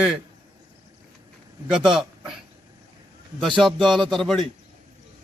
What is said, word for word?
గత దశాబ్దాల తరబడి